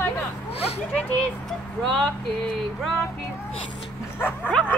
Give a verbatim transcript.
Why not? Rocky, Rocky, Rocky. Rocky.